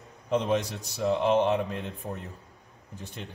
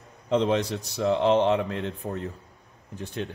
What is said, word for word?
Otherwise, it's uh, all automated for you. You just hit